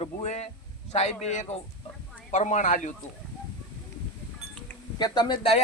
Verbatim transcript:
પ્રભુએ સાહેબે એક પ્રમાણ આલ્યું હતું કે તમે દયા